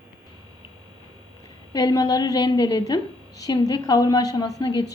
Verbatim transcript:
Elmaları rendeledim. Şimdi kavurma aşamasına geçiyorum.